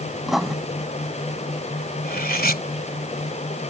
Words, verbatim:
(no speech)